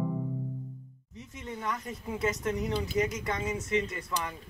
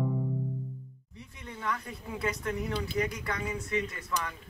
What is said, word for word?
Wie viele Nachrichten gestern hin und her gegangen sind, es waren